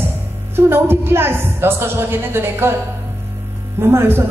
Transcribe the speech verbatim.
Lorsque je revenais de l'école, maman